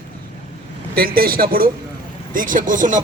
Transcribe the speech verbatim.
tent వేసినప్పుడు దీక్ష కూర్చున్నప్పుడు